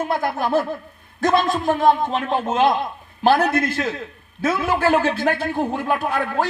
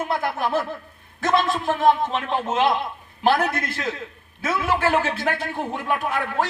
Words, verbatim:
माजा बुङामोन गोबां सम नोङो आंखौ मानो बावबोआ मानो दिनैसो नों लगे लगे बिनायखिनिखौ हरोब्लाथ' आरो